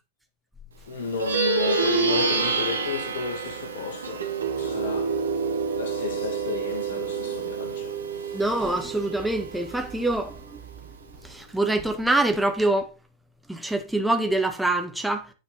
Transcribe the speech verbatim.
Non, non hai capito, hai detto che siamo allo stesso posto. Sarà la stessa esperienza, lo stesso viaggio. No, assolutamente. Infatti io vorrei tornare proprio in certi luoghi della Francia